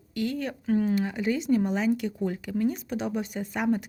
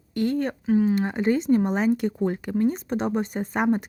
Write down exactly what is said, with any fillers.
і різні маленькі кульки. Мені сподобався саме